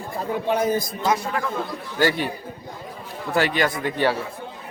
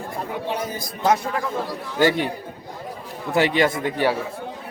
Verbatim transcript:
দেখি কোথায় কি আছে দেখি আগে।